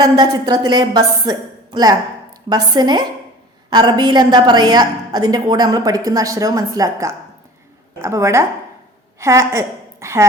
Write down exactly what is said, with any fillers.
എന്താ ചിത്രത്തിലെ ബസ് അല്ലേ? ബസ്സിന് അറബിയിൽ എന്താ പറയുക? അതിൻ്റെ കൂടെ നമ്മൾ പഠിക്കുന്ന അക്ഷരവും മനസ്സിലാക്കുക. അപ്പോൾ ഇവിടെ ഹ ഹ